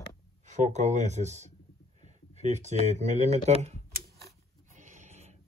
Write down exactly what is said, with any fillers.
Focal length is fifty-eight millimeter.